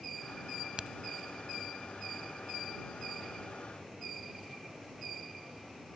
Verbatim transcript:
(no speech)